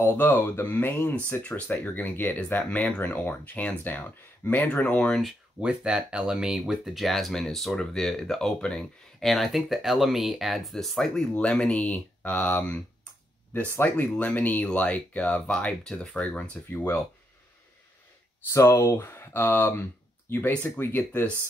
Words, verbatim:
Although the main citrus that you're going to get is that mandarin orange, hands down. Mandarin orange with that L M E, with the jasmine, is sort of the, the opening. And I think the L M E adds this slightly lemony, um, this slightly lemony-like uh, vibe to the fragrance, if you will. So um, you basically get this